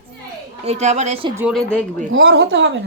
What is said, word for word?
এটা আবার এসে জোরে দেখবে, ঘর হতে হবে না।